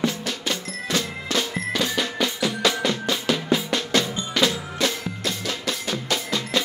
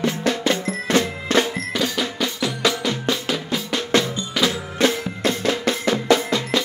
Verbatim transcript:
(no speech)